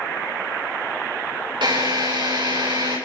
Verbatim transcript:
(no speech)